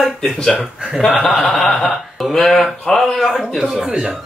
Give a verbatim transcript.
入ってんじゃん。ね、唐揚げが入ってるんですよ。本当に来るじゃん。